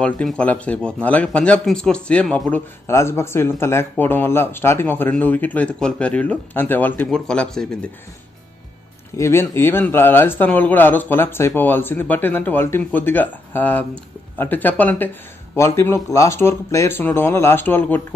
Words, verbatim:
వాళ్ళ team collapse అయిపోతుంది. అలాగే పంజాబ్ కింగ్స్ కూడా సేమ్, అప్పుడు రాజపక్స వీళ్ళంతా లేకపోవడం వల్ల స్టార్టింగ్ ఒక రెండు వికెట్లు అయితే కోల్పోయారు వీళ్ళు, అంతే వాళ్ళ టీం కూడా కొలాప్స్ అయిపోయింది. ఈవెన్ ఈవెన్ రాజస్థాన్ వాళ్ళు కూడా ఆ రోజు కొలాప్స్ అయిపోవాల్సింది. బట్ ఏంటంటే వాళ్ళ టీం కొద్దిగా అంటే చెప్పాలంటే వాళ్ళ టీంలో లాస్ట్ వరకు ప్లేయర్స్ ఉండడం వల్ల లాస్ట్ వాళ్ళు కొట్టు